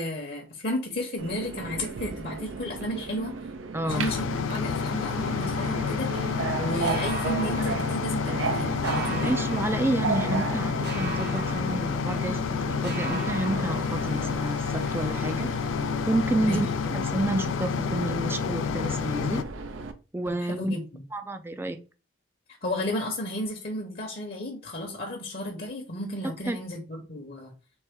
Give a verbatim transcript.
آه، افلام كتير في دماغي، كان عايزاك تبعتي لي كل الافلام الحلوه اه عشان مش هتطلع لي افلام بقى بتفرج كده. واي فيلم ينزل جديد لازم تبعتي لي تبعتيه ماشي. وعلى ايه يعني احنا ممكن نظبط سوا مع بعض ايش تفضل امتى؟ يعني ممكن على فاضي مثلا على السبت ولا حاجة، وممكن ننزل لي. نفسنا نشوف لو في فيلم مش حلو كده لسه نازل حلو ونشوف جدا. مع بعض. ايه رأيك؟ هو غالبا اصلا هينزل فيلم جديد عشان العيد خلاص قرب الشهر الجاي، فممكن طب لو كده حلو. ننزل برضه